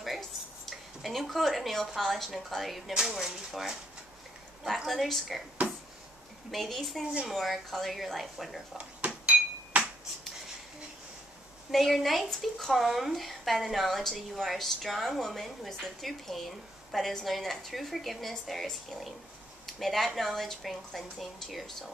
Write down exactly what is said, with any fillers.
A new coat of nail polish in a color you've never worn before. Black leather skirts. May these things and more color your life wonderful. May your nights be calmed by the knowledge that you are a strong woman who has lived through pain, but has learned that through forgiveness there is healing. May that knowledge bring cleansing to your soul.